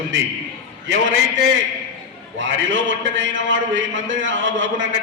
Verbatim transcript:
ఎవరైతే వారిలో ఒంటరైన వాడు వెయ్యి మంది బాగునన్న